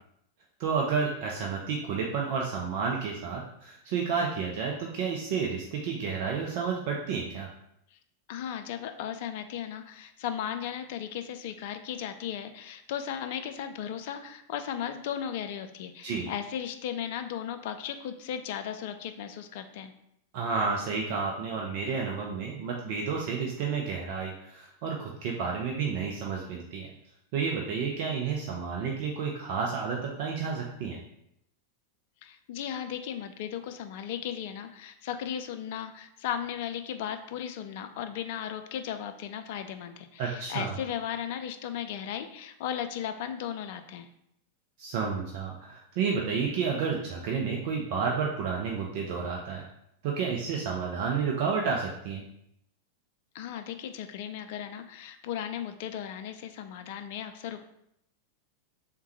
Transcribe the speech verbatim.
तो अगर असहमति खुलेपन और सम्मान के साथ स्वीकार किया जाए तो क्या इससे रिश्ते की गहराई और समझ बढ़ती है क्या? हाँ, जब असहमति है ना सम्मानजनक तरीके से स्वीकार की जाती है, तो समय के साथ भरोसा और समझ दोनों गहरी होती है। जी। ऐसे रिश्ते में ना दोनों पक्ष खुद से ज़्यादा सुरक्षित महसूस करते हैं। हाँ, सही कहा आपने और मेरे अनुभव में मतभेदों से रिश्ते में गहराई और खुद के बारे में भी नई समझ मिलती है। तो ये बताइए क्या इन्हें संभालने के लिए कोई खास आदत अपनाई जा सकती है? जी हाँ, देखिए मतभेदों को सँभालने के लिए ना सक्रिय सुनना, सामने वाले की बात पूरी सुनना और बिना आरोप के जवाब देना फ़ायदेमंद है। अच्छा। ऐसे व्यवहार है ना रिश्तों में गहराई और लचीलापन दोनों लाते हैं। समझा। तो ये बताइए कि अगर झगड़े में कोई बार-बार पुराने मुद्दे दोहराता है, तो क्या इससे समाधान में रुकावट आ सकती है? हाँ, देखिए झगड़े में अगर है ना पुराने मुद्दे दोहराने से समाधान में अक्सर